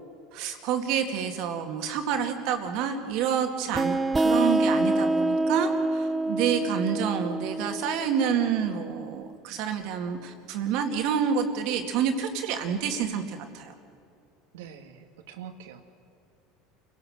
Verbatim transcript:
거기에 대해서 뭐 사과를 했다거나 이렇지 않 그런 게 아니다 보니까 내 감정, 내가 쌓여있는 뭐 그 사람에 대한 불만 이런 것들이 전혀 표출이 안 되신 상태 같아요. 네. 어 정확해요.